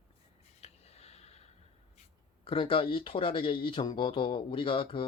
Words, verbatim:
그러니까 이 토랄에게 이 정보도 우리가 그